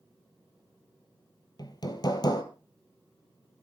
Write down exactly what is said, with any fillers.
(no speech)